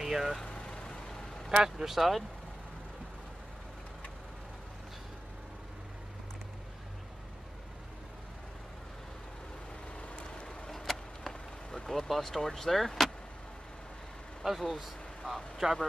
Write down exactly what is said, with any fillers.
the uh, passenger side. The glove box storage there. That was a little uh, driver